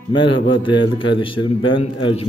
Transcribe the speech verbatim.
Merhaba değerli kardeşlerim, ben Ercüment